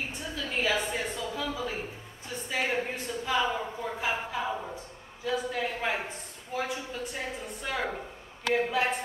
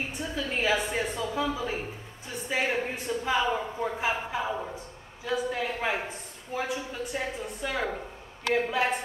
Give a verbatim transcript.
to the says so humbly to state abuse of power for cop powers. Just ain't right. Support you, protect, and serve. Give blacks